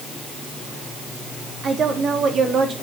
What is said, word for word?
I don't know what your lordship